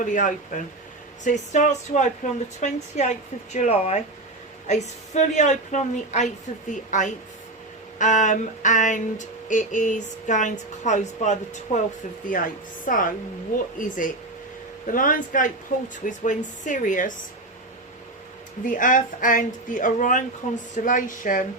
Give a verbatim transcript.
fully open. So it starts to open on the twenty-eighth of July. It's fully open on the eighth of the eighth. Um, and it is going to close by the twelfth of the eighth. So what is it? The Lionsgate portal is when Sirius, the Earth and the Orion constellation